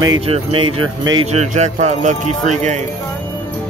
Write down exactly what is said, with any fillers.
Major, major, major jackpot lucky free game.